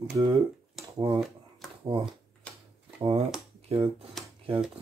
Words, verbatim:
deux, trois, trois, trois, quatre, quatre,